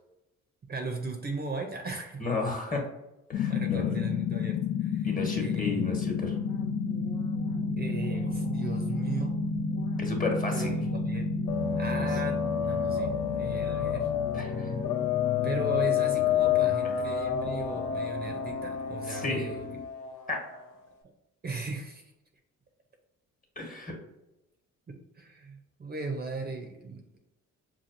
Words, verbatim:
Call of Duty Mobile. No, Bueno, creo que no. era el mundo abierto. Y no es, shoot- y no Eh, es shooter. eh, uf, Dios mío. Es súper fácil. Eh, eh, ah, no, no sé. Eh, a ver. Pero es así como para gente medio, medio nerdita. O sea, Sí. medio. Güey, madre.